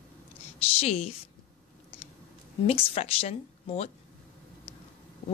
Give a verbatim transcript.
shift, mixed fraction mode,